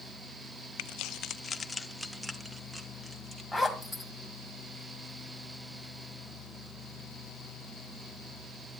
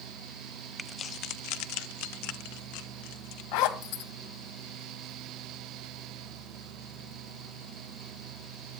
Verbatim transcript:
(no speech)